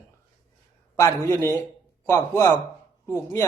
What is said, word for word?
บ้านกูอยู่นี่ครอบครัวลูกเมีย